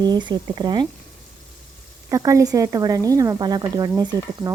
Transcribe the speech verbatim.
சேர்த்துக்கிறேன். தக்காளி சேர்த்த உடனே நம்ம பலாக்கொட்டை உடனே சேர்த்துக்கணும்.